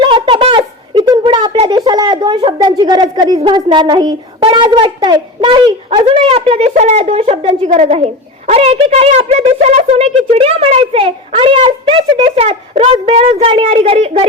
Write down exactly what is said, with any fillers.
होता बस, इथून पुढे आपल्या देशाला या दोन शब्दांची गरज कधीच भासणार नाही. पण आज वाटतंय नाही, अजूनही आपल्या देशाला या दोन शब्दांची गरज आहे. अरे एकेकाळी आपल्या देशाला सोने की चिडिया म्हणायचे आणि आज देश देशात रोज बेरोजगारी आणि